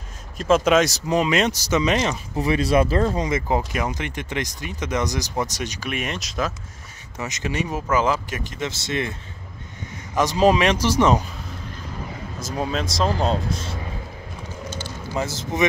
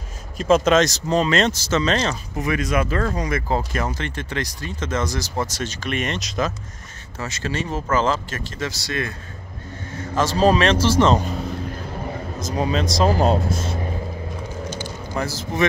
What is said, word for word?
Aqui para trás, momentos também, ó, pulverizador, vamos ver qual que é, um trinta e três trinta, às vezes pode ser de cliente, tá? Então acho que eu nem vou para lá, porque aqui deve ser... As momentos não, os momentos são novos, mas os pulverizadores